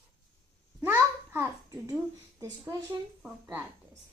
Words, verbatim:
Now have to do this question for practice.